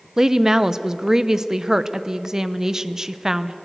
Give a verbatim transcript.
Lady Malice was grievously hurt at the examination she found